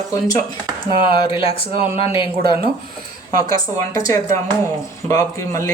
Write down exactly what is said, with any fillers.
కొంచెం రిలాక్స్గా ఉన్నాను నేను కూడాను. కాస్త వంట చేద్దాము బాబుకి మళ్ళీ